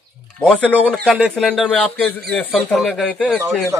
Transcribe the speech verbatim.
बहुत से लोगों ने कल एक सिलेंडर में आपके संथर में गए थे।